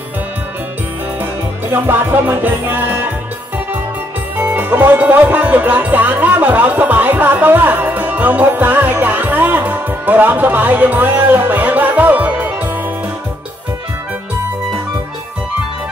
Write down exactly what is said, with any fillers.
Nhóm bạn không mình chừng cô môi cô môi khăn chụp lại chạm á, màu rộng số bảy ra tôi á, không hút ta chạm á, màu rộng số bảy cho môi lồng mẹ ra tôi.